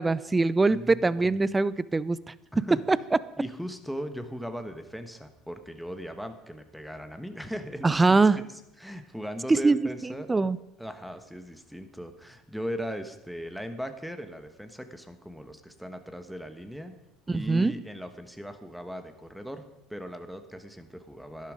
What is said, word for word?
si el golpe también es algo que te gusta. Y justo yo jugaba de defensa, porque yo odiaba que me pegaran a mí. Ajá. Entonces, jugando es que de sí defensa, es distinto. Ajá, sí es distinto. Yo era este linebacker en la defensa, que son como los que están atrás de la línea, uh-huh. y en la ofensiva jugaba de corredor, pero la verdad casi siempre jugaba